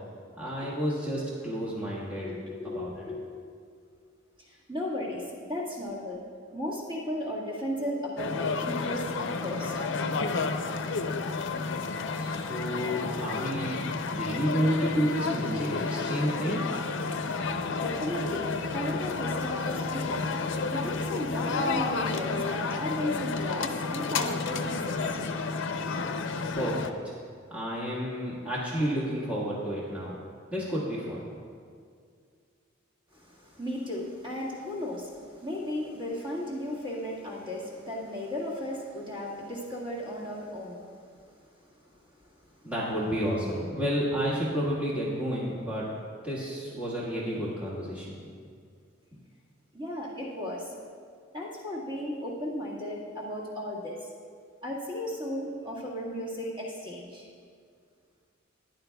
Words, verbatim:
I was just close minded about it. No worries, that's normal. Most people are defensive about their interests at first. So, are we really going to do this music exchange thing? Definitely, having a festival is key. Bring some wine or whatever, I'll bring some glass and sandwiches. Perfect. I am actually looking forward to it now. This could be fun. Me too, and who knows, maybe we'll find a new favorite artist that neither of us would have discovered on our own. That would be awesome. Well, I should probably get going, but this was a really good conversation. Yeah, it was. Thanks for being open minded about all this. I'll see you soon of our music exchange.